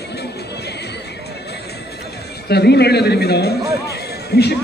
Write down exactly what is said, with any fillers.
자, 룰 알려드립니다. 구십